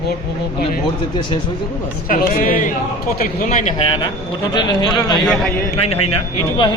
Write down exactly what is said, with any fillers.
মানে ভোট যেতিয়া শেষ হৈ যাব বাস হোটেল কিছু নাই না হায়া না হোটেল নাই না এইটো